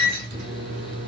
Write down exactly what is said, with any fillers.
(no speech)